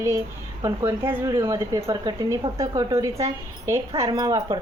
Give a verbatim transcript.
पण कोणत्याच व्हिडिओमध्ये पेपर कटिंग नाही, फक्त कटोरीचा एक फार्मा वापर